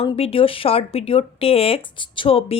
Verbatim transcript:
long video, short video, text, ছবি